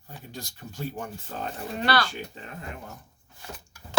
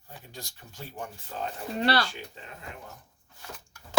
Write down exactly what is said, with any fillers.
I could just complete one thought. I would no. appreciate that. All right, well.